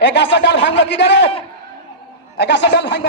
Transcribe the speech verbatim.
এ গাছের ডাল ভাঙলো কি রে? এ গাছের ডাল ভাঙ